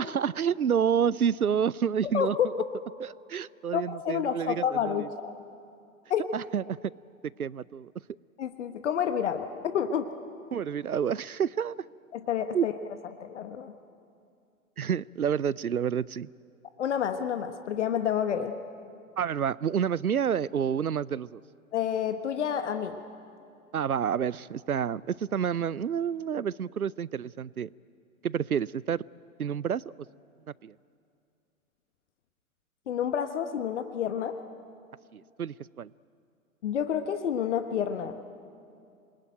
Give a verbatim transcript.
No, sí soy, no. No, Todavía no hacer tengo, una le digas sopa a nadie. Maruchan. Se quema todo. Sí, sí, sí. ¿Cómo hervir agua? Como hervir agua. Estaría, estaría interesante, la verdad. La verdad sí, la verdad sí. Una más, una más, porque ya me tengo que ir. A ver, va. ¿Una más mía eh, o una más de los dos? Eh, tuya a mí. Ah, va, a ver. Esta, esta está más. A ver, se me ocurre, está interesante. ¿Qué prefieres? ¿Estar sin un brazo o sin una pierna? Sin un brazo, sin una pierna. Así es, tú eliges cuál. Yo creo que sin una pierna.